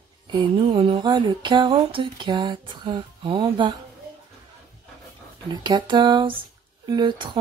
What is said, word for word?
Et nous, on aura le quarante-quatre en bas. Le quatorze, le trente.